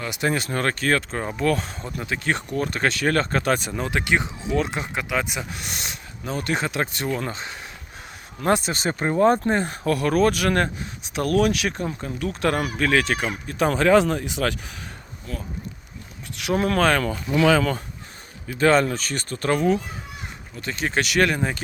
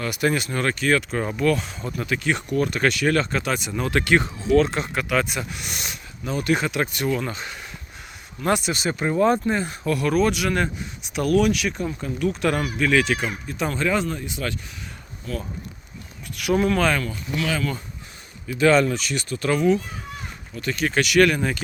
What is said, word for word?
з тенісною ракеткою, або от на таких кортах, качелях кататися, на таких горках кататися, на тих атракціонах. У нас це все приватне, огороджене, з талончиком, кондуктором, білетиком. І там грязно і срач. О. Що ми маємо? Ми маємо ідеально чисту траву, отакі качелі, на які